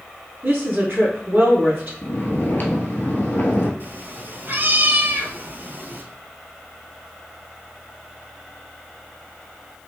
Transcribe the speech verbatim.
This is a trip well worth it.